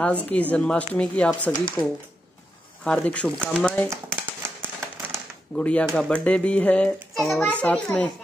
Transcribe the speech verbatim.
आज की जन्माष्टमी की आप सभी को हार्दिक शुभकामनाएं। गुड़िया का बर्थडे भी है और साथ में